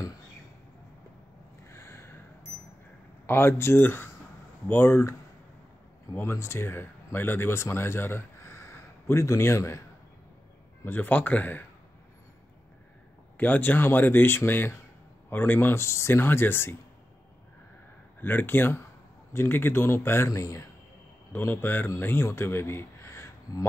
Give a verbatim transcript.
आज world women's day है, महिला दिवस मनाया जा रहा है पूरी दुनिया में। मुझे फ़ख्र है कि आज जहां हमारे देश में अरुणिमा सिन्हा जैसी लड़कियां, जिनके कि दोनों पैर नहीं हैं, दोनों पैर नहीं होते हुए भी